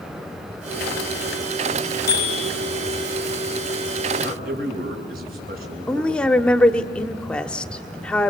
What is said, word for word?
Not every word is of special. Only I remember the inquest and how I